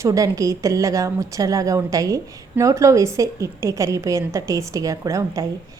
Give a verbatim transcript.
చూడడానికి తెల్లగా ముచ్చలాగా ఉంటాయి. నోట్లో వేస్తే ఇట్టే కరిగిపోయేంత టేస్టీగా కూడా ఉంటాయి.